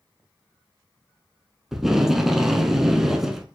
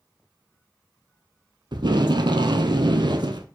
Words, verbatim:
(no speech)